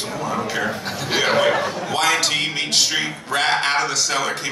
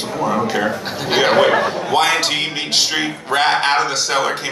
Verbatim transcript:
Well, I don't care. You gotta wait. Y N T, Meat Street, Rat Out of the Cellar came